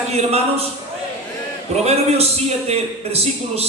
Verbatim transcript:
aquí, hermanos? Proverbios siete, versículos